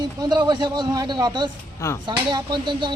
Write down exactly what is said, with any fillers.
पंधरा वर्षापासून आठ राहतस सांगडे आपण त्यांचा